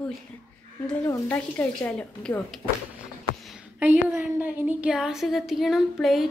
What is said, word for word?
ഇല്ല, എന്തെങ്കിലും ഉണ്ടാക്കി കഴിച്ചാലോ? എനിക്ക് ഓക്കെ. അയ്യോ വേണ്ട, ഇനി ഗ്യാസ് കത്തിക്കണം, പ്ലേറ്റ്